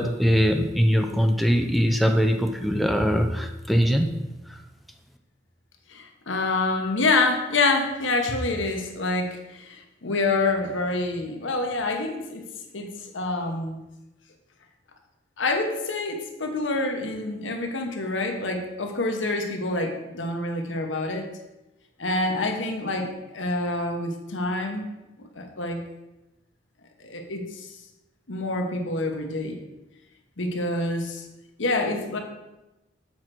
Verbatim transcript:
uh, in your country is a very popular pageant? Um, yeah, yeah, yeah. Actually, it is like we are very well. Yeah, I think it's it's it's. Um, I would say it's popular in every country, right? Like, of course, there is people like don't really care about it, and I think like uh, with time, uh, like it's more people every day because yeah, it's like